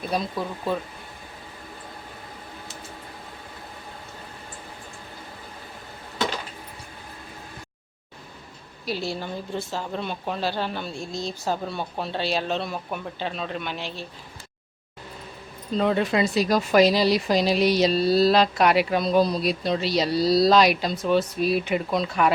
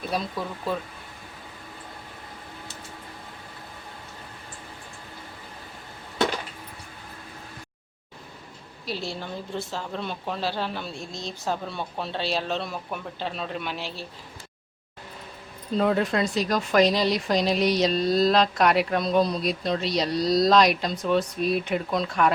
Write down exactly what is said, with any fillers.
एकदम कुरकुर ಇಲ್ಲಿ ನಮ್ಮಿಬ್ರು ಸಾಬ್ರು ಮಕ್ಕೊಂಡಾರ. ನಮ್ದು ಇಲ್ಲಿ ಸಾಬ್ರು ಮಕ್ಕೊಂಡ್ರ, ಎಲ್ಲರೂ ಮಕ್ಕೊಂಡ್ಬಿಟ್ಟಾರ ನೋಡ್ರಿ ಮನೆಯಾಗಿ. ನೋಡ್ರಿ ಫ್ರೆಂಡ್ಸ್, ಈಗ ಫೈನಲಿ ಫೈನಲಿ ಎಲ್ಲ ಕಾರ್ಯಕ್ರಮಗಳು ಮುಗೀತು ನೋಡ್ರಿ. ಎಲ್ಲ ಐಟಮ್ಸ್ಗಳು ಸ್ವೀಟ್ ಹಿಡ್ಕೊಂಡು ಖಾರ